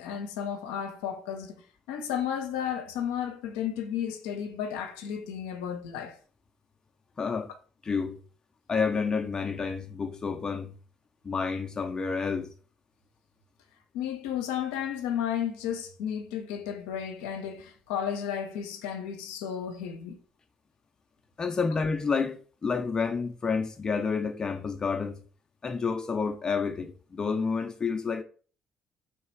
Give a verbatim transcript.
and some of are focused, and some are that some are pretend to be steady but actually thinking about life. True. I have done that many times. Books open, mind somewhere else. Me too. Sometimes the mind just need to get a break, and uh, college life is can be so heavy. And sometimes it's like like when friends gather in the campus gardens and jokes about everything. Those moments feels like